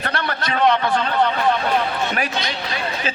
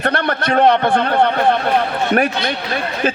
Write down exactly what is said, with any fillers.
Kenapa cilo apa semua? Nih,